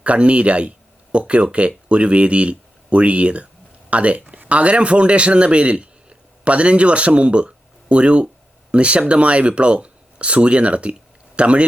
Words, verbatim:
കണ്ണീരായി ഒക്കെയൊക്കെ ഒരു വേദിയിൽ ഒഴുകിയത്. അതെ, അഗരം ഫൗണ്ടേഷൻ എന്ന പേരിൽ പതിനഞ്ച് വർഷം മുമ്പ് ഒരു നിശബ്ദമായ വിപ്ലവം സൂര്യ നടത്തി. തമിഴിൽ